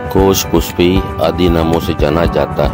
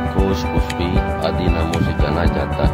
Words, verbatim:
को पुष्पी आदि नामों से जाना जाता है।